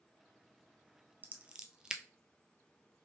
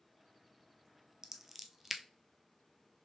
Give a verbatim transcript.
(no speech)